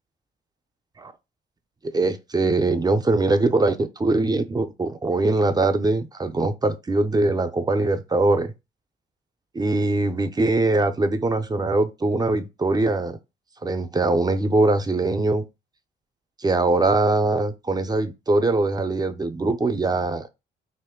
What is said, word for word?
Este, Jonfer, mira que por ahí estuve viendo ho- hoy en la tarde algunos partidos de la Copa Libertadores y vi que Atlético Nacional obtuvo una victoria frente a un equipo brasileño que ahora con esa victoria lo deja líder del grupo y ya